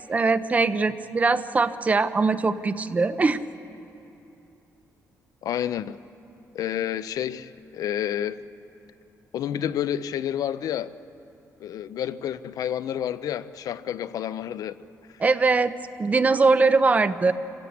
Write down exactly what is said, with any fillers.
Evet, Hagrid biraz safça ama çok güçlü. Aynen. Ee, şey ee, onun bir de böyle şeyleri vardı ya, e, garip garip hayvanları vardı ya, şahgaga falan vardı. Evet, dinozorları vardı.